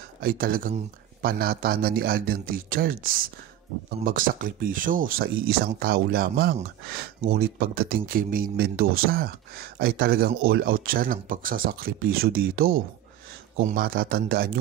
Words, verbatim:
ay talagang panata na ni Alden Richards ang magsakripisyo sa iisang tao lamang. Ngunit pagdating kay Maine Mendoza ay talagang all out siya ng pagsasakripisyo dito. Kung matatandaan nyo,